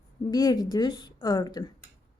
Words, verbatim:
bir düz ördüm.